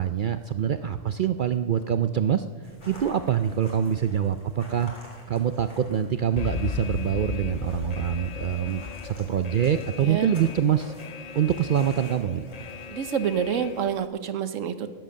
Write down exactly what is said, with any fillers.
tanya sebenarnya apa sih yang paling buat kamu cemas? Itu apa nih kalau kamu bisa jawab? Apakah kamu takut nanti kamu nggak bisa berbaur dengan orang-orang um, satu proyek atau yeah. mungkin lebih cemas untuk keselamatan kamu nih? Jadi sebenarnya yang paling aku cemasin itu